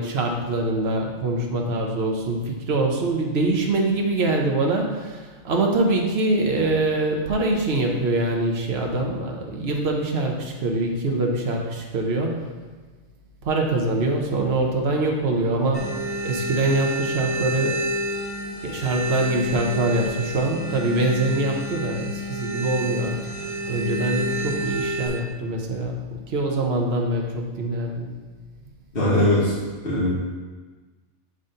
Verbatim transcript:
şarkılarında, konuşma tarzı olsun, fikri olsun bir değişmedi gibi geldi bana. Ama tabii ki e, para için yapıyor yani işi adam. Yılda bir şarkı çıkarıyor, iki yılda bir şarkı çıkarıyor. Para kazanıyor, sonra ortadan yok oluyor ama eskiden yaptığı şarkıları, şarkılar gibi şarkılar yapsa şu an tabii benzerini yaptı da eskisi gibi olmuyor artık. Önceden çok iyi işler yaptı mesela ki o zamandan ben çok dinlerdim. Yani evet.